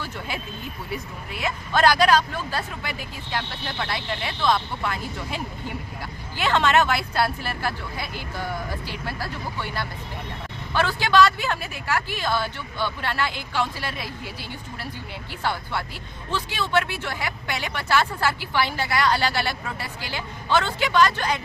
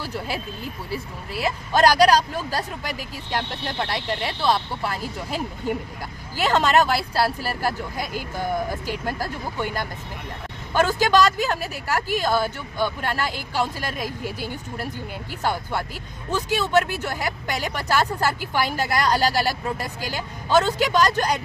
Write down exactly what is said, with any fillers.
जो है दिल्ली पुलिस ढूंढ रही है, और अगर आप लोग दस रुपए देके इस कैंपस में पढ़ाई कर रहे हैं तो आपको पानी जो है नहीं मिलेगा। ये हमारा वाइस चांसलर का जो है एक स्टेटमेंट था जो वो कोयना मिस में किया। और उसके बाद भी हमने देखा कि जो पुराना एक काउंसलर रही है जेएनयू स्टूडेंट्स यूनियन की स्वाति, उसके ऊपर भी जो है पहले पचास हजार की फाइन लगाया अलग अलग प्रोटेस्ट के लिए, और उसके बाद जो